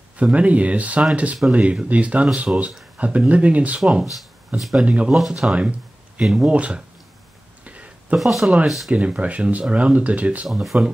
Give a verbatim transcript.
For many years, scientists believed that these dinosaurs had been living in swamps and spending a lot of time in water. The fossilised skin impressions around the digits on the front